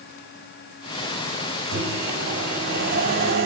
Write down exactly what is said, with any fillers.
(no speech)